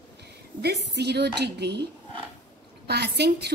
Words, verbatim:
This zero degree passing through